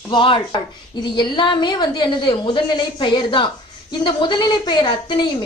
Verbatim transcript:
வாழ். இது எல்லாமே வந்து என்னது முதல்நிலை பெயர் தான். இந்த முதல்நிலை பெயர் அத்தனையுமே